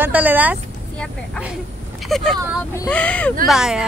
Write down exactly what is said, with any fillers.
¿Cuánto le das? Siete. Vaya.